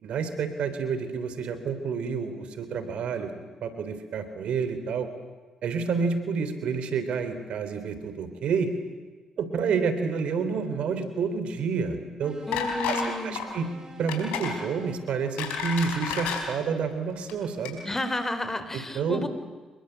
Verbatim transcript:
Na expectativa de que você já concluiu o seu trabalho para poder ficar com ele e tal. É justamente por isso, por ele chegar em casa e ver tudo ok, para ele aquilo ali é o normal de todo dia. Então, assim, acho que para muitos homens parece que existe a fada da arrumação, sabe? Um Então,